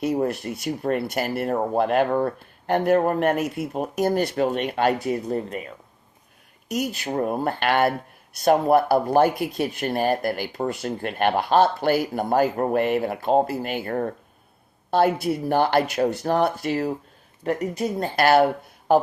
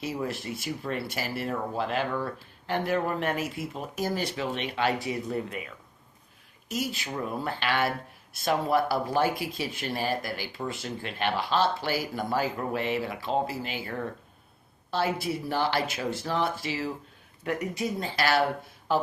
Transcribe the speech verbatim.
he was the superintendent or whatever, and there were many people in this building. I did live there. Each room had somewhat of like a kitchenette that a person could have a hot plate and a microwave and a coffee maker. I did not, I chose not to, but it didn't have